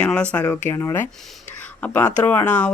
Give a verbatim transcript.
നുള്ള സ്ഥലമൊക്കെയാണ് അവിടെ. അപ്പോൾ അത്രയുമാണ് ആ